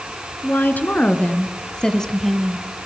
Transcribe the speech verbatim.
"Why, to morrow, then," said his companion.